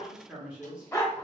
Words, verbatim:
skirmishes